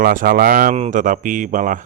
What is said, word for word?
salah-salahan tetapi malah